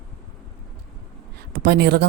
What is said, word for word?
Papaniiraga